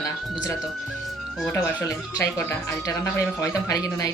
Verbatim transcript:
না বুঝরা তো ওটাও আসলে ট্রাই করা আর এটা রান্না করে আমি খাওয়াইতাম পারি কিনা না